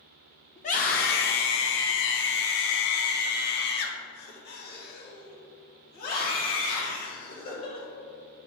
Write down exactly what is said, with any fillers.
(no speech)